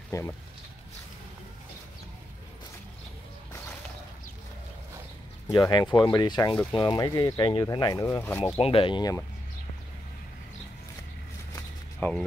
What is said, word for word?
เนี่ยมันgiờ hàng phôi mà đi săn được mấy cái cây như thế này nữa là một vấn đề như nha mình. Hầu